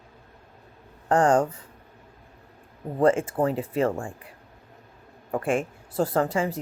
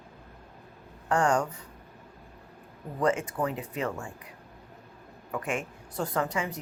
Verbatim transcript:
of what it's going to feel like. Okay? So sometimes